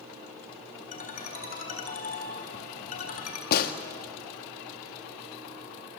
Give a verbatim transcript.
(no speech)